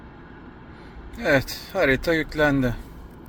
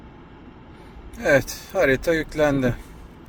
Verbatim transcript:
Evet, harita yüklendi.